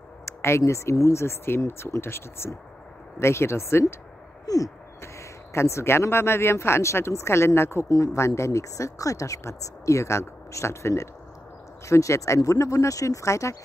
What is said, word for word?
eigenes Immunsystem zu unterstützen. Welche das sind? Hm. Kannst du gerne mal wieder im Veranstaltungskalender gucken, wann der nächste Kräuterspaziergang stattfindet. Ich wünsche jetzt einen wunderschönen Freitag.